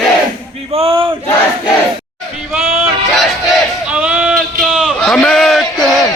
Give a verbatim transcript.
We want justice. We want justice. आवाज दो. हम एक हैं.